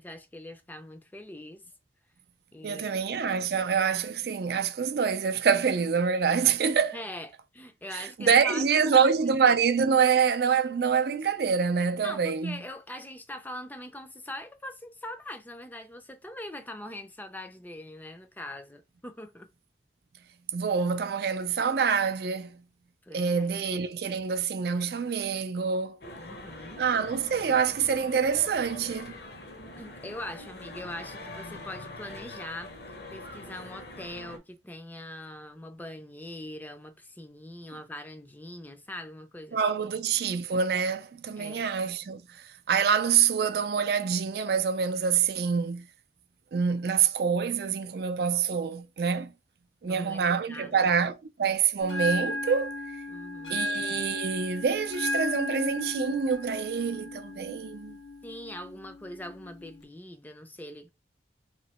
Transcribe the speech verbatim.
Eu acho que ele ia ficar muito feliz. Eu E também acho. Eu acho que sim. Acho que os dois iam ficar felizes, na verdade. é, eu acho que é só Dez dias longe do marido não é, não é, não é brincadeira, né? Não, porque Também. eu, a gente tá falando também como se só ele fosse sentir saudade. Na verdade, você também vai estar morrendo de saudade dele, né? No caso. Vou, vou estar morrendo de saudade Pois é, é. dele, querendo assim, né? Um chamego. Uhum. Ah, não sei. Eu acho que seria interessante. Eu acho, amiga, eu acho que você pode planejar, pesquisar um hotel que tenha uma banheira, uma piscininha, uma varandinha, sabe? Uma coisa Algo assim. do tipo, né? Também É. acho. Aí lá no sul eu dou uma olhadinha, mais ou menos assim, hum, nas coisas, em como eu posso, né? Me arrumar, me Organizar, né? preparar para esse momento. Uhum. E vejo de trazer um presentinho para ele também. Sim, alguma coisa, alguma bebida, não sei, ele